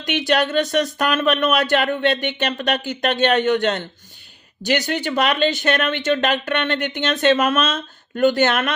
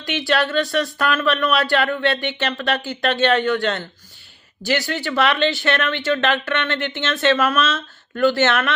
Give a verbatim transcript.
ਜਾਗਰਤ ਸੰਸਥਾਨ ਵੱਲੋਂ ਅੱਜ ਆਯੁਰਵੈਦਿਕ ਕੈਂਪ ਦਾ ਕੀਤਾ ਗਿਆ ਆਯੋਜਨ, ਜਿਸ ਵਿੱਚ ਬਾਹਰਲੇ ਸ਼ਹਿਰਾਂ ਵਿੱਚੋਂ ਡਾਕਟਰਾਂ ਨੇ ਦਿੱਤੀਆਂ ਸੇਵਾਵਾਂ। ਲੁਧਿਆਣਾ